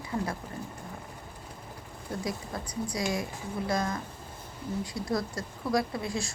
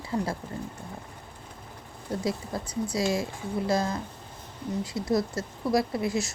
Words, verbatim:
ঠান্ডা করে নিতে হবে। তো দেখতে পাচ্ছেন যে এগুলা সিদ্ধ হতে খুব একটা বেশি